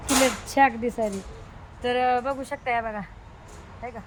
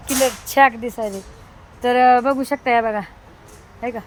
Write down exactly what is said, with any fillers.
Clear छाक दिसायली. तर बघू शकता या बघा आहे का